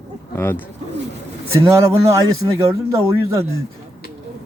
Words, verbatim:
Hadi. Senin arabanın aynısını gördüm de o yüzden